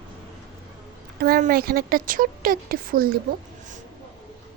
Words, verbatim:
এবার আমরা এখানে একটা ছোট্ট একটি ফুল দিব।